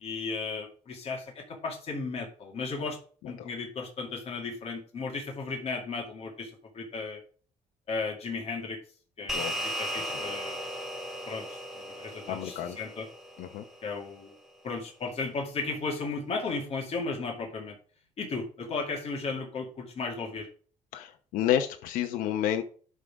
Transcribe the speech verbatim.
E eh, por isso acho que é capaz de ser metal. Mas eu gosto, como Metal. tinha dito, gosto tanto da cena diferente. O meu artista favorito não é de metal, o meu artista favorito é, é Jimi Hendrix, que é um artista fixe de, pronto, desde os anos Americano. sessenta, Uhum. que é o. Pronto, pode ser, pode ser que influenciou muito metal, influenciou, mas não é propriamente. E tu? Qual é que é assim, o género que curtes mais de ouvir? Neste preciso momento,